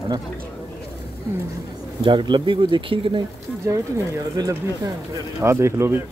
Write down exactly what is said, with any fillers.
है ना। जैकेट लभी कोई देखी कि नहीं? जैकेट नहीं यार, लभी। हाँ देख लो भी।